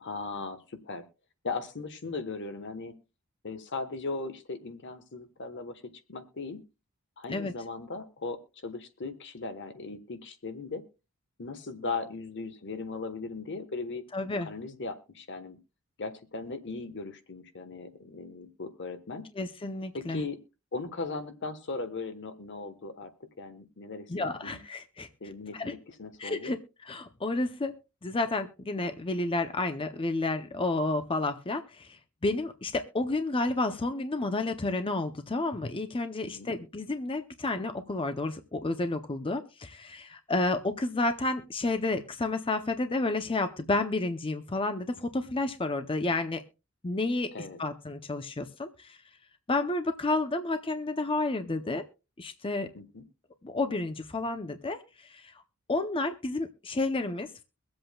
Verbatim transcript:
A! Süper. Ya, aslında şunu da görüyorum, yani, eee, sadece o, işte, imkânsızlıklarla başa çıkmak değil, aynı Evet. zamanda o çalıştığı kişiler, yani, eğittiği kişilerin de nasıl daha yüzde yüz verim alabilirim diye böyle bir Tabii. analiz de yapmış, yani. Gerçekten de iyi görüşlüymüş, yani, eee, bu öğretmen. Kesinlikle. Peki, onu kazandıktan sonra, böyle, no ne oldu artık? Yani, neler Ya, hissettin? Eee, milletin tepkisi nasıl oldu? orası zaten gene veliler aynı, veliler "O!" falan filan. Benim, işte, o gün galiba son günde madalya töreni oldu, tamam mı? İlk önce, Hı hı. işte, bizimle bir tane okul vardı, orası o özel okuldu. Eee, o kız zaten şeyde, kısa mesafede de böyle şey yaptı, "Ben birinciyim." falan dedi. Foto flaş var orada, yani, neyi Evet. ispatını çalışıyorsun? Ben böyle bir kaldım, hakem dedi, "Hayır." dedi. İşte, Hı hı. "O birinci." falan dedi. Onlar bizim şeylerimiz